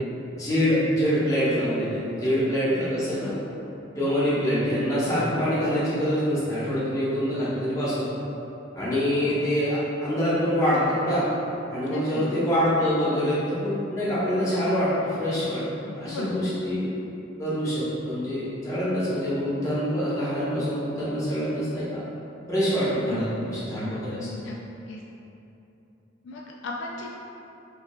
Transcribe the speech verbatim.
Z Z प्लेटला म्हणजे ते जेड प्लेटला कसं ना, किंवा मनी प्लेंट ह्यांना सारखं पाणी घालायची गरज नसते. आठवड्यातून एक दोनदा घातलं तरी बास होतं. आणि ते अ, अंधारात पण वाढतात ना आणि मग जेव्हा ते नक्कीच. वाढतं वगैरे, तर खूप नाही का आपल्याला छान वाटतं, फ्रेश वाटतं. अशा हां. गोष्टी करू शकतो. म्हणजे सगळ्यांनाच म्हणजे वृद्धां प लहानांपासून वृद्धांना सगळ्यांनाच नाही का फ्रेश वाटतं घरात थोडीशी झाडं वगैरे असली. नक्कीच. मग आपण जे